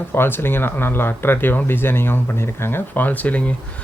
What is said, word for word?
Fall ceiling நல்லா அட்ராக்டிவாகவும் டிசைனிங்காகவும் பண்ணியிருக்காங்க. Fall ceiling